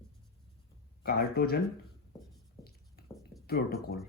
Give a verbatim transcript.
कार्टोजन protocol.